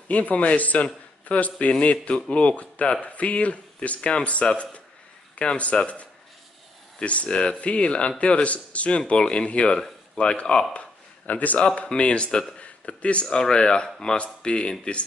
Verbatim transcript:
information. First we need to look that feel, this camshaft, camshaft, this uh, feel, and there is symbol in here like up. And this up means that, that this area must be in this